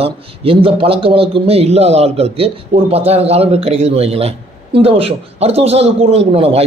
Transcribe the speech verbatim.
எந்த பழக்க வழக்கமே இல்லாத ஆட்களுக்கு ஒரு பத்தாயிரம் காலண்டர் கிடைக்குதுன்னு வைங்களேன் இந்த வருஷம். அடுத்த வருஷம் அது கூடுறதுக்கு உண்டான வாய்ப்பு